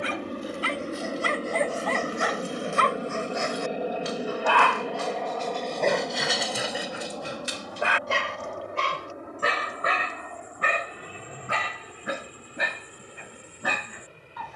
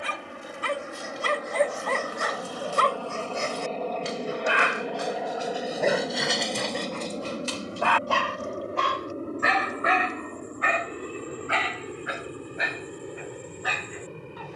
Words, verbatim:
(no speech)